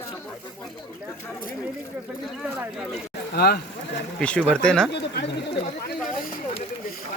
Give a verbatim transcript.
पिशवी भरते ना.